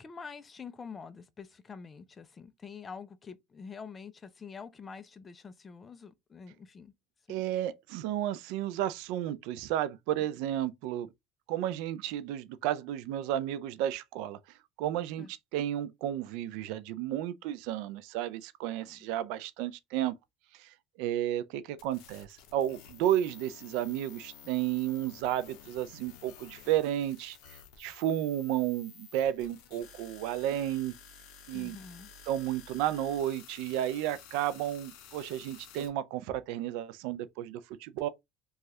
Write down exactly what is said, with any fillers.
que mais te incomoda especificamente, assim? Tem algo que realmente, assim, é o que mais te deixa ansioso? Eh, enfim, sim. Eh, são, assim, os assuntos, sabe. Por exemplo, como a gente dos do caso dos meus amigos da escola, como a Hum. gente tem um convívio já de muitos anos, sabe, se conhece já há bastante tempo, eh, o que que acontece? Ao dois desses amigos têm uns hábitos, assim, um pouco diferentes, fumam, bebem um pouco além e Uhum. estão muito na noite, e aí acabam poxa, a gente tem uma confraternização depois do futebol.